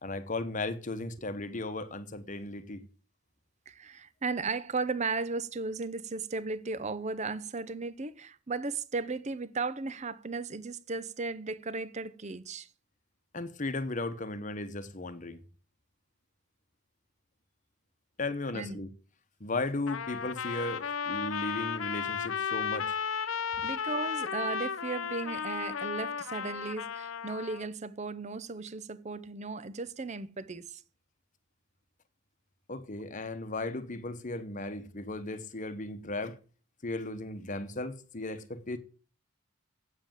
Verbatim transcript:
And I call marriage choosing stability over uncertainty. And I call the marriage was choosing this stability over the uncertainty, but the stability without any happiness, it is just a decorated cage. And freedom without commitment is just wandering. Tell me And honestly, why do people fear leaving relationships so much? because uh, they fear being uh, left suddenly, no legal support, no social support, no just an empathies. Okay, and why do people fear marriage? Because they fear being trapped, fear losing themselves, fear expectation.